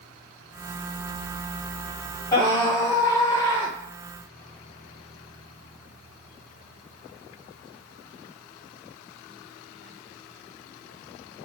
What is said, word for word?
(no speech)